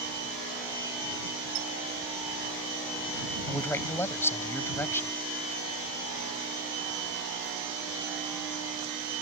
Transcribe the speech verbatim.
I would write your letters in your direction.